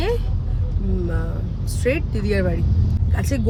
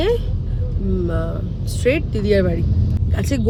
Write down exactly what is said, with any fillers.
Straight দিদিয়ার বাড়ি। কাছে